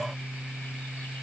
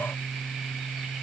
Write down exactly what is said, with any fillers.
(no speech)